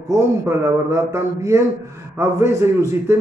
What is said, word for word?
compra la verdad. También a veces hay un sistema